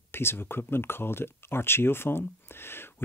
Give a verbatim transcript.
piece of equipment called an archaeophone,